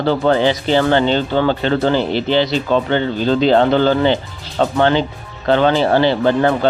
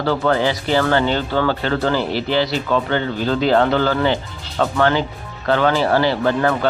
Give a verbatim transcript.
પદો પર એસકેએમના નેતૃત્વમાં ખેડૂતોની ઐતિહાસિક કોઓપરેટિવ વિરોધી આંદોલનને અપમાનિત કરવાની અને બદનામ કરવા